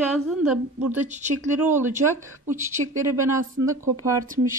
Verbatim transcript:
Yazın da burada çiçekleri olacak. Bu çiçekleri ben aslında kopartmıştım.